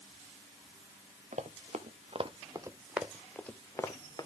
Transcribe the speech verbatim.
(no speech)